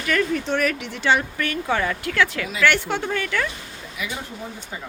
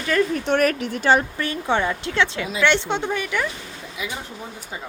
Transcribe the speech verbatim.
এর ভিতরে digital print করা, ঠিক আছে। প্রাইস কত ভাই এটার? এগারোশো পঞ্চাশ টাকা।